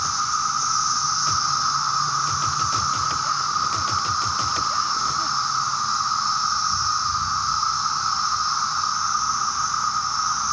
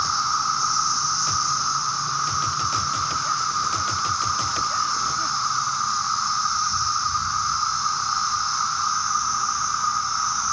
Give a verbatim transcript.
(no speech)